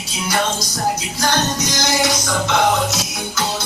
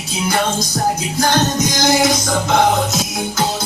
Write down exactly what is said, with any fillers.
Kinang sa gitna ng dilim sa bawat hipon.